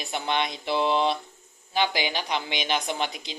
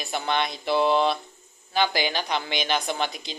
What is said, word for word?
สมาหิโตนาเตนะธรรมเมนะสมาธิกิน